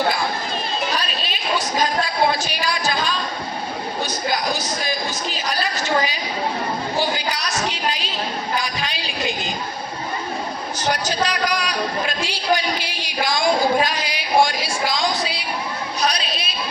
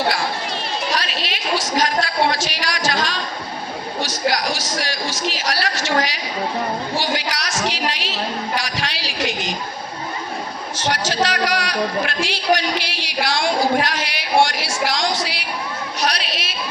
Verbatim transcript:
हर एक उस घर तक पहुंचेगा जहां उसका उस उसकी अलख जो है वो विकास की नई गाथाएं लिखेगी। स्वच्छता का प्रतीक बनके ये गांव उभरा है और इस गांव से हर एक